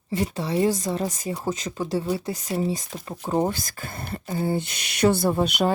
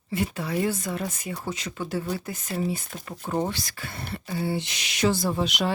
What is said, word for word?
Вітаю! Зараз я хочу подивитися місто Покровськ, що заважає